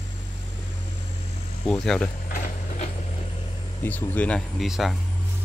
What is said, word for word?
cua theo đây, đi xuống dưới này đi sang